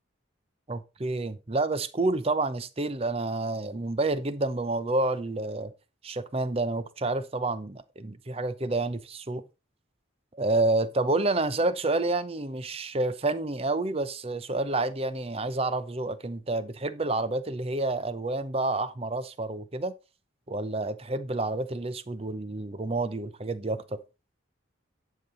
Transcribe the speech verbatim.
أوكي، لا بس كول طبعا ستيل. أنا منبهر جدا بموضوع ال- الشكمان ده. أنا ما كنتش عارف طبعا إن في حاجة كده يعني في السوق. أه طب قول لي، أنا هسألك سؤال يعني مش فني قوي بس سؤال عادي، يعني عايز أعرف ذوقك. أنت بتحب العربيات اللي هي ألوان بقى، أحمر أصفر وكده، ولا تحب العربيات الأسود والرمادي والحاجات دي أكتر؟